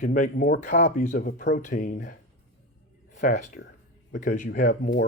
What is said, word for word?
can make more copies of a protein faster because you have more